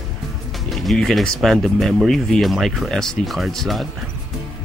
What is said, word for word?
You can expand the memory via micro S D card slot.